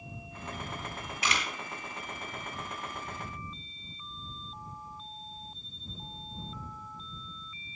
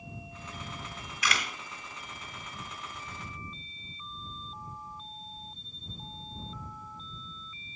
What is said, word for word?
(no speech)